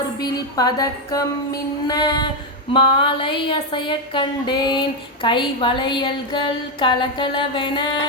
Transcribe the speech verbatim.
மார்பில் பதக்கம் மின்ன மாலை அசைய கண்டேன், கை வளையல்கள் கலகலவென